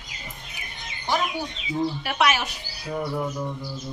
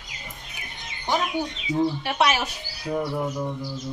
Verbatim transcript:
Ora ku. Te paos. Do do do do.